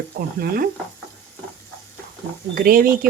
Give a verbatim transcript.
పెట్టుకుంటున్నాను. గ్రేవీకి